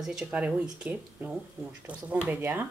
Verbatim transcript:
zece care whisky, nu, nu știu, o să vom vedea.